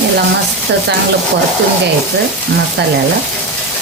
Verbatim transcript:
याला मस्त चांगलं परतून घ्यायचं मसाल्याला.